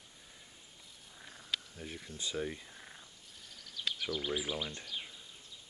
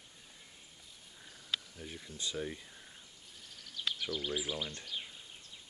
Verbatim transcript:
As you can see, it's all relined.